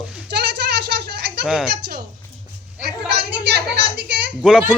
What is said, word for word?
চলো চলো আসো আসো একদম ঠিক যাচ্ছো। একটু ডান দিকে একটু ডান দিকে গোলাপ ফুল